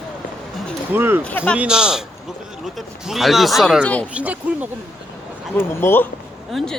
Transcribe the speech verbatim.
굴, 굴이나 롯데 굴이나 갈비살 알고 봅시다. 이제 굴 먹으면 굴 못 먹어? 언제?